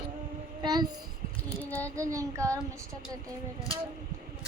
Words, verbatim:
friends ఇదైతే నేను కారం ఇష్టపడితే